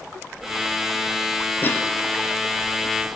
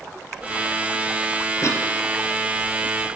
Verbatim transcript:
(no speech)